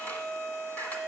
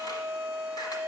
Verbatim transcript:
(no speech)